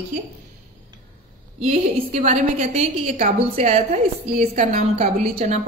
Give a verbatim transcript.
देखिए ये इसके बारे में कहते हैं कि ये काबुल से आया था, इसलिए इसका नाम काबुली चना